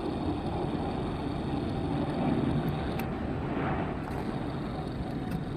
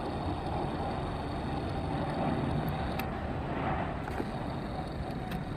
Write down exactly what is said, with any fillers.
(no speech)